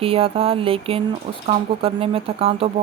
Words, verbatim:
किया था, लेकिन उस काम को करने में थकान तो बहुत